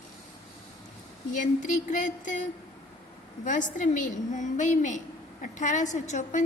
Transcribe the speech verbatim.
यंत्रीकृत वस्त्र मिल मुंबई में अठारह सौ चौपन